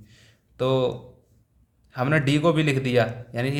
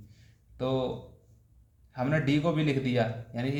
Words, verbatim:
तो हमने डी को भी लिख दिया, यानी